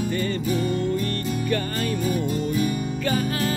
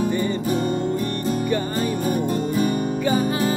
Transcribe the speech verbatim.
でもう一回もう一回